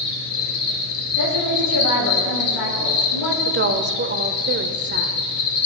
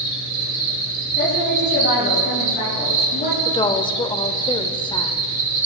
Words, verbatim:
Those related survivals come in cycles. Once the dolls were all very sad.